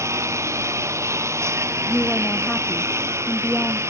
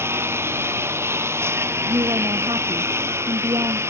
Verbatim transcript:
You are now happy, and beyond